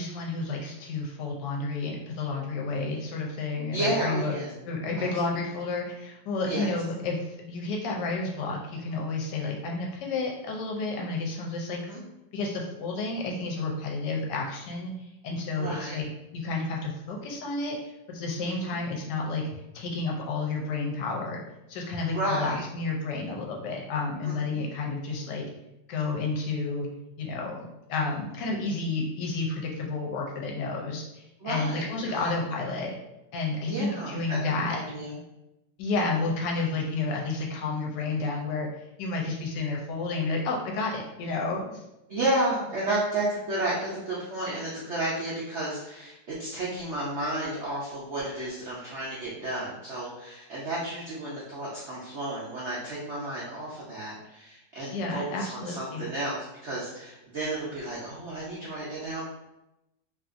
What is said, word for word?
just one who likes to fold laundry and put the laundry away sort of thing? Are are Yeah, you a yes, a a big laundry absolutely. folder? Well, you know, Yes. if you hit that writer's block, you can always say, like, "I'm gonna pivot a little bit. I'm gonna get some of this," like Mhm. because the folding, I think, is a repetitive action, and so it's Right. like you kind of have to focus on it, but at the same Mhm. time, it's not, like, taking up all of your brain power. So it's kind of, like, Right. relaxing your brain a little bit, um, and letting Mhm. it kind of just, like, go into, you know, um, kind of easy easy, predictable work that it knows, and, like, Right, almost like right. autopilot, and I think Yeah, doing that's a good that idea. yeah, will kind of, like, you know, at least, like, calm your brain down where you might just be sitting there folding and be like, "Oh, I got it," you know? Yeah, and that that's a good i that's a good point, and it's a good idea because it's taking my mind off of what it is that I'm trying to get done. So, and that's usually when the thoughts come flowing, when I take my mind off of that and Yeah, focus on absolutely. something else, because then it'll be like, "Oh, well, I need to write that down."